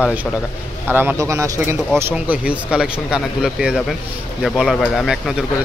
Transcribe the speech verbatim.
আড়াইশো টাকা। আর আমার দোকানে আসলে কিন্তু অসংখ্য হিউজ কালেকশন কানের দুলে পেয়ে যাবেন, যে বলার বাইরে। আমি এক নজর করে